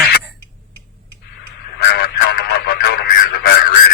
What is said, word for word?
I might want to tell them up. I told them he was about ready.